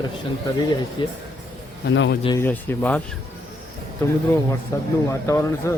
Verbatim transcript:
દર્શન કરી રહ્યા છીએ અને હું જઈ રહ્યા છીએ બહાર. તો મિત્રો વરસાદનું વાતાવરણ છે